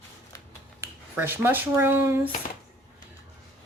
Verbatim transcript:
fresh mushrooms,